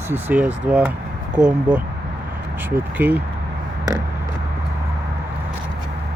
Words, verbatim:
сі сі ес два комбо, швидкий.